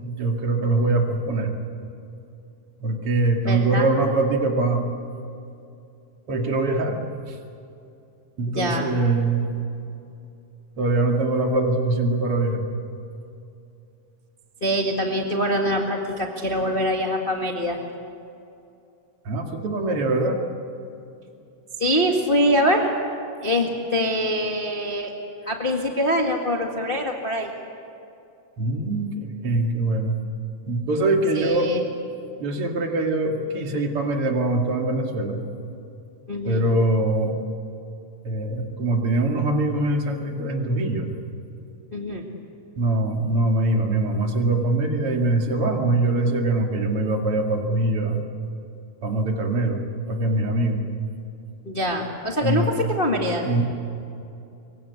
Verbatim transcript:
Yo creo que los voy a posponer. Porque tanto una plática para... Pues quiero viajar. Entonces, ya. Todavía no tengo la plata suficiente para viajar. Sí, yo también estoy guardando la práctica. Quiero volver a viajar para Mérida. Ah, fuiste para Mérida, ¿verdad? Sí, fui a ver. Este... A principios de año, por febrero, por ahí. Mm, qué, qué, qué bueno. Tú sabes que sí. yo, yo siempre que yo quise ir para Mérida cuando estaba en Venezuela. Uh-huh. Pero eh, como tenía unos amigos en San en Trujillo, uh-huh. no, no me iba. Mi mamá se iba para Mérida y me decía, vamos. Y yo le decía que no, que yo me iba para allá, para Trujillo, a Monte Carmelo, para que mis amigos. Ya, o sea que nunca fuiste para Mérida. Sí.